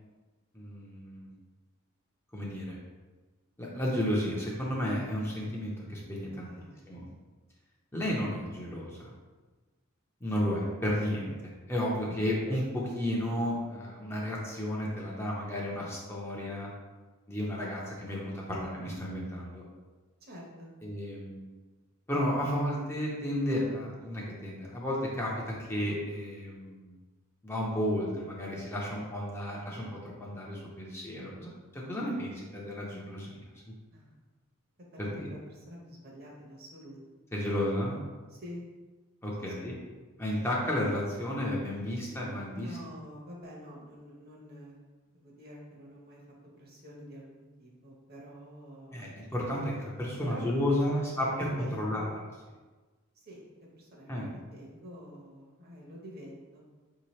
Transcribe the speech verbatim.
Mhmm, come dire, la la gelosia secondo me è un sentimento che spegne tantissimo. Lei non è gelosa, non lo è per niente. È ovvio che un pochino, ehm, una reazione te la dà magari una storia di una ragazza che mi è venuta a parlare, mi sto inventando. Ehm, però a volte tende a non è che tende, a volte capita che, ehm, va un po' oltre, magari si lascia un po' anda lascia un po' troppo andare il suo pensiero. Cosa cioè cosa ne pensi te della gelosia? Se Che per tengo con le dire. persone più sbagliate in assoluto. Sei gelosa? Sì, sì, sì. Okay. Ma è intatta la relazione? È ben vista? È mal vista? No, vabbè no, non non devo dire che non ho mai fatto pressioni di alcun tipo, però Eh, l'importante è che la persona gelosa a sappia quando controllarsi. sì, le persone a Eh. cui tengo, eh, lo divento.